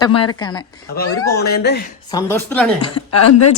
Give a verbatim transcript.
പൊട്ടന്മാരെ കാണാൻ. അപ്പൊ അവര് പോണേന്റെ സന്തോഷത്തിലാണ്. എന്താ